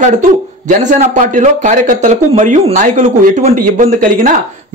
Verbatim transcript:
మాట్లాడుతూ జనసేన పార్టీలో కార్యకర్తలకు మరియు నాయకులకు ఎటువంటి ఇబ్బంది కలిగినా